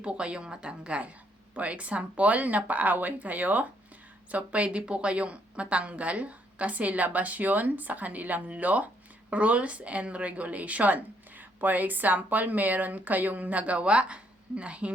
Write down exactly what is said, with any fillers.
po kayong matanggal. For example, napaaway kayo. So, pwede po kayong matanggal kasi labas yun sa kanilang law, rules, and regulation. For example, meron kayong nagawa na hindi